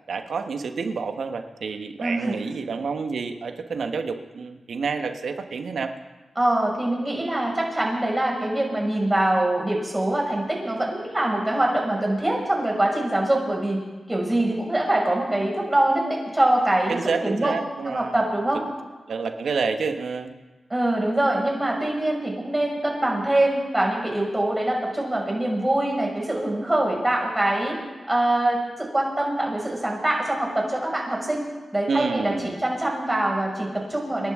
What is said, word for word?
đã có những sự tiến bộ hơn rồi, thì bạn Ừm. nghĩ gì, bạn mong gì ở cho cái nền giáo dục, ừm, hiện nay là sẽ phát triển thế nào? Ờ, thì mình nghĩ là chắc chắn đấy là cái việc mà nhìn vào điểm số và thành tích nó vẫn là một cái hoạt động mà cần thiết trong cái quá trình giáo dục, bởi vì kiểu gì thì cũng sẽ phải có một cái thước đo nhất định cho cái Chính sự xác, chính tiến xác, bộ trong học ừm, tập, đúng không? đúng, là là cần cái lề chứ, ừm. Ừ, đúng rồi, nhưng mà tuy nhiên thì cũng nên cân bằng thêm vào những cái yếu tố đấy là tập trung vào cái niềm vui này, cái sự hứng khởi, tạo cái, ờ, sự quan tâm, tạo cái sự sáng tạo trong học tập cho các bạn học sinh. Đấy, thay vì là Ừm. chỉ chăm chăm vào và chỉ tập trung vào đánh